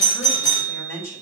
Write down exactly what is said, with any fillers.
encouragement that they are mentioned.